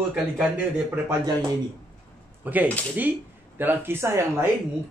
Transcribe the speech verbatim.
dua kali ganda daripada panjangnya ini. Okey, jadi dalam kisah yang lain